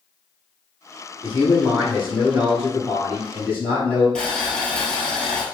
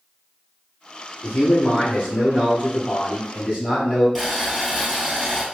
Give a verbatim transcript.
The human mind has no knowledge of the body and does not know